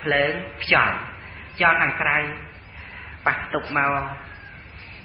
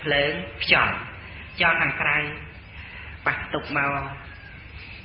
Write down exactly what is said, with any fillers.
เพลิงจ่อจ่อขังใครปักตุกมา